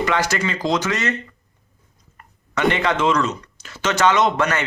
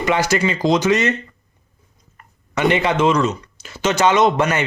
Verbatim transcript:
પ્લાસ્ટિકની કોથળી અને એક આ દોરડું. તો ચાલો બનાવી.